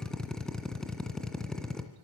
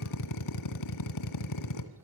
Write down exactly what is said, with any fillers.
(no speech)